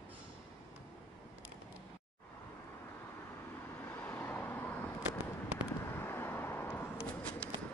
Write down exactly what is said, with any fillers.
(no speech)